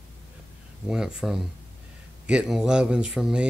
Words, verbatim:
went from getting lovin's from me